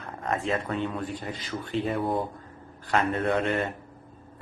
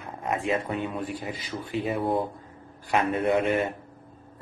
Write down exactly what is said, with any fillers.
اذیت کنه. موزیک خیلی شوخیه و خنده داره